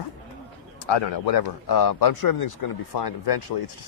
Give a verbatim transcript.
I don't know, whatever. Uh, but I'm sure everything's going to be fine eventually. It's just